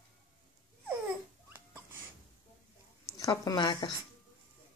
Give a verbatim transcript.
Grappenmaker.